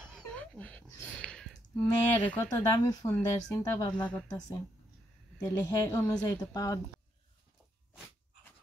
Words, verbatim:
মেয়ের কত দামি ফোন দেওয়ার চিন্তা ভাবনা করতেছেন, তাহলে হ্যাঁ অনুযায়ী তো পাওয়া